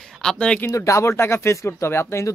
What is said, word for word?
আপনারা কিন্তু ডাবল টাকা ফেস করতে হবে। আপনারা কিন্তু